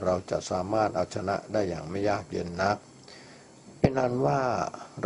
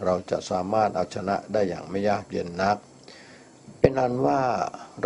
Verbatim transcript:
เราจะสามารถเอาชนะได้อย่างไม่ยากเย็นนักเป็นนั้นว่า